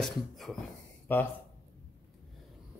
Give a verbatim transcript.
bath.